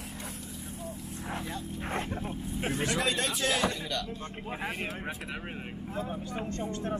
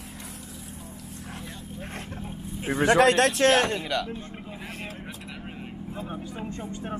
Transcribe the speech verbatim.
We resorted to stacking it up.